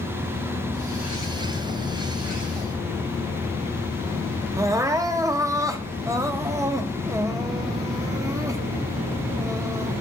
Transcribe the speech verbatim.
(no speech)